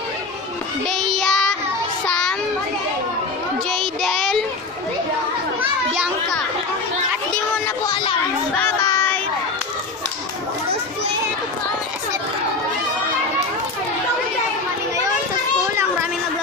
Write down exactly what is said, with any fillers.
Bea, Sam, Jadel, Bianca. At di mo na po alam. Bye-bye! Ngayon sa school, ang maraming nag